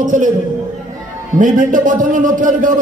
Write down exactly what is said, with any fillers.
మీ బిడ్డ బటన్లు నొక్కాడు కాబట్టి